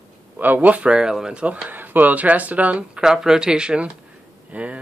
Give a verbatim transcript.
uh, Wolf Rare Elemental, Foil Trastodon, Crop Rotation, and